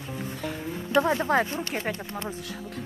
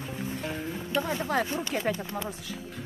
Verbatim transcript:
Давай, давай, ты руки опять отморозишь.